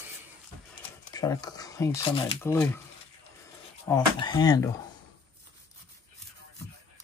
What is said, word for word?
Try to clean some of that glue off the handle.